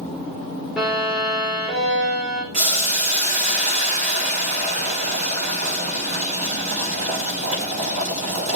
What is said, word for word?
(no speech)